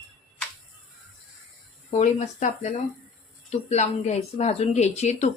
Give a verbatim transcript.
पोळी मस्त आपल्याला तूप लावून घ्यायचं, भाजून घ्यायची तूप